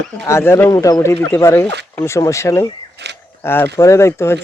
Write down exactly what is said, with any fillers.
আজানও মোটামুটি দিতে পারে, কোনো সমস্যা নেই। আর পরে দায়িত্ব হচ্ছে